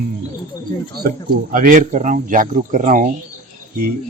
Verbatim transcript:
सबको अवेयर कर रहा हूँ, जागरूक कर रहा हूँ कि